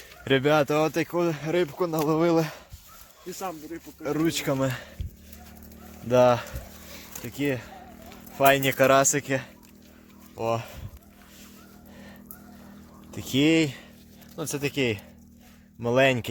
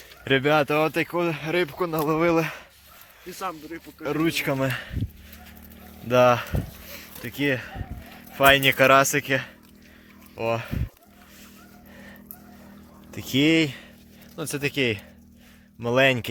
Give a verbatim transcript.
Ребята, от таку рибку наловили. І сам рибку ручками. Да. Такі файні карасики. О. Такий. Ну це такий маленький.